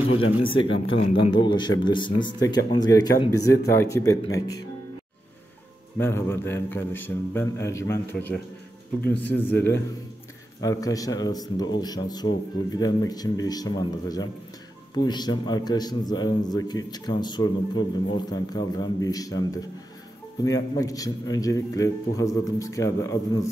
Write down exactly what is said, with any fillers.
Hocam Instagram kanalından da ulaşabilirsiniz. Tek yapmanız gereken bizi takip etmek. Merhaba değerli kardeşlerim. Ben Ercüment Hoca. Bugün sizlere arkadaşlar arasında oluşan soğukluğu gidermek için bir işlem anlatacağım. Bu işlem arkadaşınızla aranızdaki çıkan sorunun, problemi ortadan kaldıran bir işlemdir. Bunu yapmak için öncelikle bu hazırladığımız kağıda adınızı